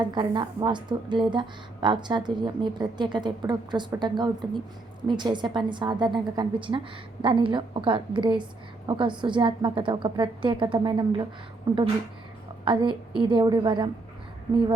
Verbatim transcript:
అలంకరణ, వాస్తు లేదా వాక్చాతుర్యం మీ ప్రత్యేకత ఎప్పుడూ ప్రస్ఫుటంగా ఉంటుంది. మీరు చేసే పని సాధారణంగా కనిపించిన దానిలో ఒక గ్రేస్, ఒక సృజనాత్మకత, ఒక ప్రత్యేకతమైనలో ఉంటుంది. అదే ఈ దేవుడి వరం. మీ